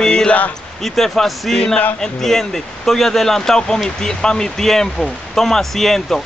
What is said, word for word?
pila y te fascina, ¿entiendes? Estoy adelantado para mi, pa mi tiempo. Toma asiento.